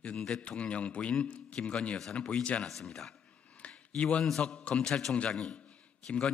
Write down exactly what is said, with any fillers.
윤 대통령 부인 김건희 여사는 보이지 않았습니다. 이원석 검찰총장이 김건희